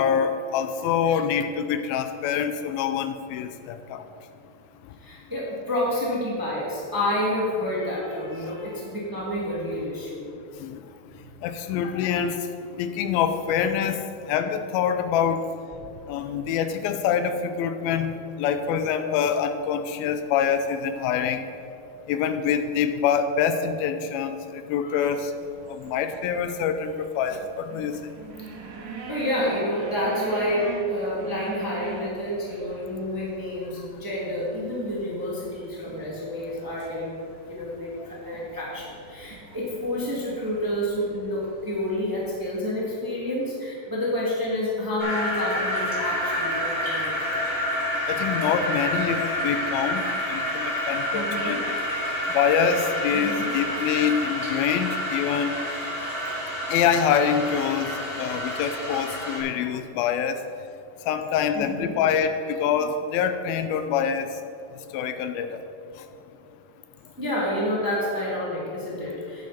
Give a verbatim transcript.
are also need to be transparent so no one feels left out. Yeah, proximity bias. I have heard that too. You know, it's becoming a real issue. Absolutely. And speaking of fairness, have you thought about um, the ethical side of recruitment? Like, for example, unconscious biases in hiring. Even with the ba- best intentions, recruiters uh, might favor certain profiles. What do you say? Oh yeah, you know, that's why uh, blind hiring methods, you know, removing names, gender, even universities from resumes are getting, you know, great tra- uh, traction. It forces recruiters to look purely at skills and experience, but the question is how many companies actually recognize that? I think not many if we count. Unfortunate bias is deeply ingrained. Even A I hiring tools, uh, which are supposed to reduce bias, sometimes amplify it because they are trained on bias historical data. Yeah, you know, that's ironic, isn't it?